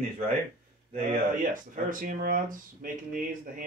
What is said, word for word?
These, right? They, uh, uh, yes, the ferrocerium rods, making these, the hand